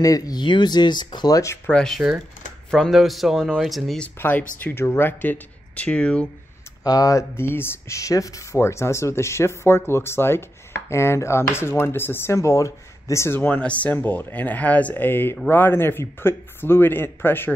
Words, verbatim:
And it uses clutch pressure from those solenoids and these pipes to direct it to uh, these shift forks. Now this is what the shift fork looks like, and um, this is one disassembled. This is one assembled, and it has a rod in there. If you put fluid in, pressure